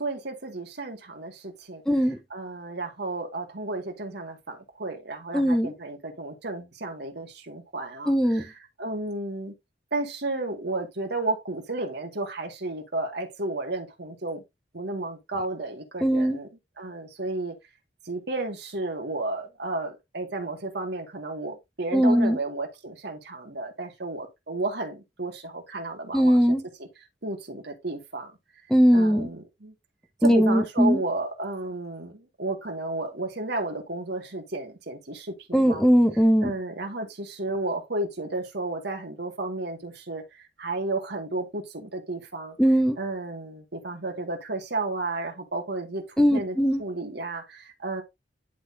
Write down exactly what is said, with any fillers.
做一些自己擅长的事情，嗯呃，然后呃，通过一些正向的反馈，然后让它变嗯成一个这种正向的一个循环啊。嗯嗯，但是我觉得我骨子里面就还是一个，哎，自我认同就不那么高的一个嗯人，嗯，所以即便是我，呃，哎，在某些方面可能我别人都认嗯为我挺擅长的，但是我我很多时候看到的往往是嗯自己不足的地方。嗯，嗯，就比方明说嗯我，嗯，我可能我我现在我的工作是剪剪辑视频嗯嘛，嗯嗯嗯，然后其实我会觉得说我在很多方面就是还有很多不足的地方，嗯嗯，比方说这个特效啊，然后包括一些图片的嗯嗯处理呀，